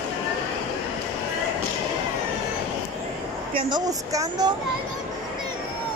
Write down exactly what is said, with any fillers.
Que ando buscando